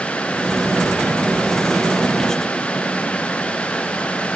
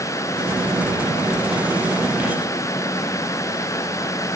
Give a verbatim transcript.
(no speech)